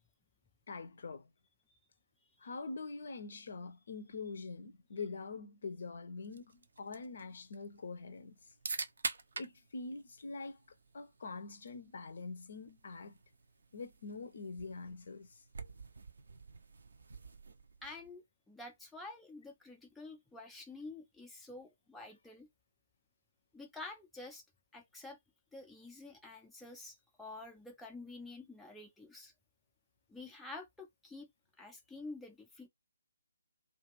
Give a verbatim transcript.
Tightrope. How do you ensure inclusion without dissolving all national coherence? It feels like a constant balancing act with no easy answers. And that's why the critical questioning is so vital. We can't just accept the easy answers or the convenient narratives. We have to keep asking the difficult